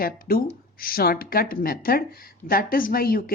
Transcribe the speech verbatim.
step two shortcut method. That is why you can